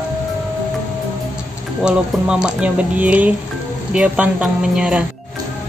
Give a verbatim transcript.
Walaupun mamanya berdiri, dia pantang menyerah.